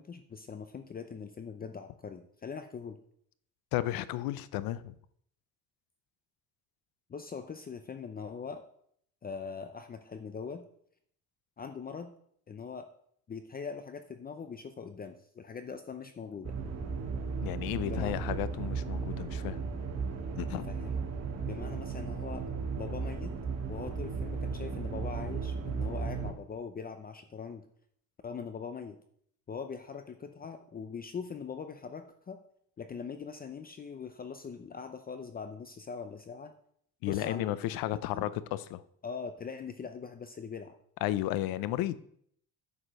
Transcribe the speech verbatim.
بس لما فهمته لقيت ان الفيلم بجد عبقري، خليني احكيهولك. طب احكيهولي. تمام. بص، هو قصة الفيلم ان هو آه، احمد حلمي دوت عنده مرض ان هو بيتهيأ له حاجات في دماغه وبيشوفها قدامه، والحاجات دي اصلا مش موجودة. يعني ايه بيتهيأ بمعنى حاجاتهم مش موجودة؟ مش فاهم. هفهمك. بمعنى مثلا ان هو باباه ميت، وهو طول الفيلم كان شايف ان باباه عايش، ان هو قاعد مع باباه وبيلعب معاه شطرنج رغم ان باباه ميت. وهو بيحرك القطعة وبيشوف ان باباه بيحركها، لكن لما يجي مثلا يمشي ويخلصوا القعدة خالص بعد نص ساعة ولا ساعة، بص يلاقي ان على مفيش حاجة اتحركت اصلا. اه تلاقي ان في لعيب واحد بس اللي بيلعب. ايوه ايوه، يعني مريض.